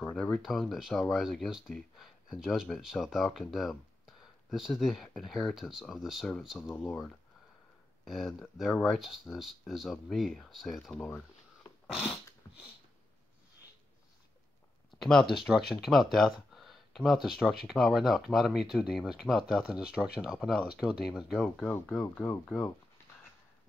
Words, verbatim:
For in every tongue that shall rise against thee in judgment shalt thou condemn. This is the inheritance of the servants of the Lord, and their righteousness is of me, saith the Lord. Come out, destruction. Come out, death. Come out, destruction. Come out right now. Come out of me too, demons. Come out, death and destruction. Up and out. Let's go, demons. Go, go, go, go, go.